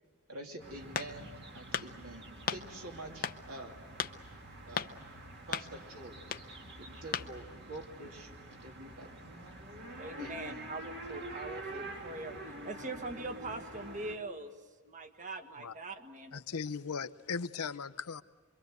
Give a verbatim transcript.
And I say amen and amen. Thank you so much, uh, uh, Pastor Joy. The devil, God bless you, everybody. Amen. Powerful, powerful prayer. Let's hear from the Apostle Mills. My God, my God, man. I tell you what, every time I come,